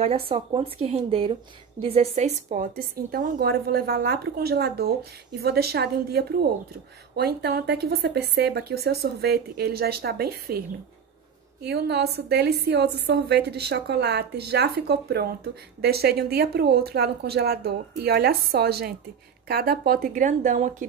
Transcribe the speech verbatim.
Olha só quantos que renderam, dezesseis potes. Então, agora eu vou levar lá pro congelador e vou deixar de um dia pro outro. Ou então, até que você perceba que o seu sorvete, ele já está bem firme. E o nosso delicioso sorvete de chocolate já ficou pronto. Deixei de um dia pro outro lá no congelador. E olha só, gente, cada pote grandão aqui